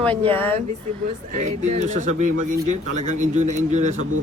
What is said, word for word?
Naman yan. Si Boss Idol. Eh, hindi nyo sasabihin mag-enjoy. Talagang enjoy na enjoy na sa buhay.